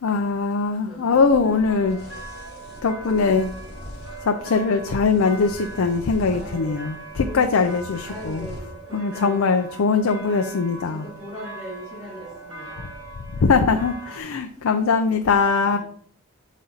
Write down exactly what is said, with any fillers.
아, 아우, 오늘 덕분에 잡채를 잘 만들 수 있다는 생각이 드네요. 팁까지 알려주시고 오늘 정말 좋은 정보였습니다. 감사합니다.